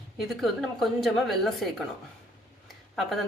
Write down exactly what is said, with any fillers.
இதுக்கு வந்து நம்ம கொஞ்சமாக வெல்லம் சேர்க்கணும். அப்போ தான்